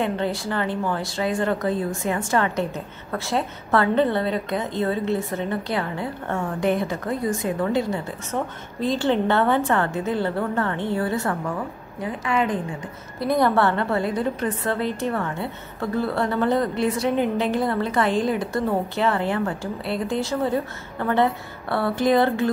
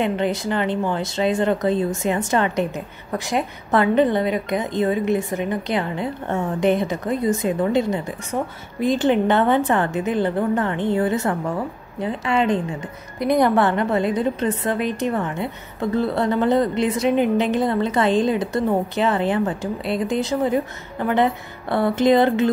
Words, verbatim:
ജനറേഷനാണ് ഈ മോയ്സ്ചറൈസറൊക്കെ യൂസ് ചെയ്യാൻ സ്റ്റാർട്ട് ചെയ്തത്. പക്ഷേ പണ്ടുള്ളവരൊക്കെ ഈ ഒരു ഗ്ലിസറിനൊക്കെയാണ് ദേഹത്തൊക്കെ യൂസ് ചെയ്തുകൊണ്ടിരുന്നത്. സോ വീട്ടിലുണ്ടാവാൻ സാധ്യതയുള്ളത് കൊണ്ടാണ് ഈ ഒരു സംഭവം ഞാൻ ആഡ് ചെയ്യുന്നത്. പിന്നെ ഞാൻ പറഞ്ഞ പോലെ ഇതൊരു പ്രിസർവേറ്റീവ് ആണ്. ഇപ്പോൾ ഗ്ലൂ നമ്മൾ ഗ്ലിസറിൻ ഉണ്ടെങ്കിൽ നമ്മൾ കയ്യിലെടുത്ത് നോക്കിയാൽ അറിയാൻ പറ്റും. ഏകദേശം ഒരു നമ്മുടെ ക്ലിയർ ഗ്ലൂ